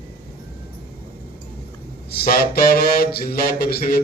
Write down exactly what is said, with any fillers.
सातारा जिल्हा परिषदेत